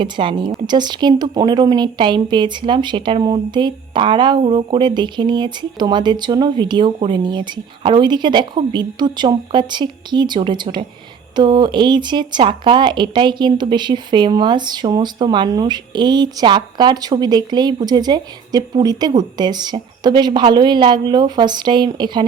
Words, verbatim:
জানিও। জাস্ট কিন্তু পনেরো মিনিট টাইম পেয়েছিলাম, সেটার মধ্যেই তাড়াহুড়ো করে দেখে নিয়েছি, তোমাদের জন্য ভিডিও করে নিয়েছি। আর ওইদিকে দেখো বিদ্যুৎ চমকাচ্ছে কি জোরে জোরে। তো এই যে চাকা, এটাই কিন্তু বেশি ফেমাস, সমস্ত মানুষ এই চাকার ছবি দেখলেই বুঝে যায় যে পুরীতে ঘুরতে এসছে। তো বেশ ভালোই লাগলো ফার্স্ট টাইম এখানে